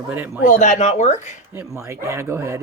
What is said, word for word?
But it might. Will that not work? It might. Yeah, go ahead.